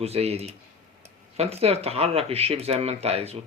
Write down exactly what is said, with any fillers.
الجزئية دي، فانت تقدر تحرك الشيب زي ما انت عايز